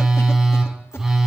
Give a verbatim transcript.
(no speech)